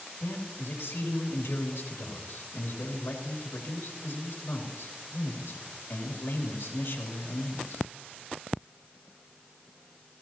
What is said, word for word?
and is exceedingly injurious to dogs, and is very likely to produce diseased lungs, wounds, and lameness in the shoulder and knee.